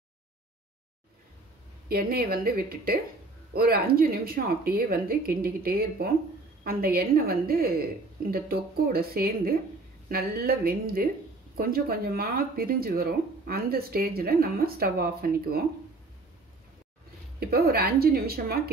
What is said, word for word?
எண்ணெயை வந்து விட்டுட்டு ஒரு அஞ்சு நிமிஷம் அப்படியே வந்து கிண்டிக்கிட்டே இருப்போம். அந்த எண்ணெய் வந்து இந்த தொக்கோட சேர்ந்து நல்லா வெந்து கொஞ்சம் கொஞ்சமாக பிரிஞ்சு வரும். அந்த ஸ்டேஜில் நம்ம ஸ்டவ் ஆஃப் பண்ணிக்குவோம். இப்போ ஒரு அஞ்சு நிமிஷமாக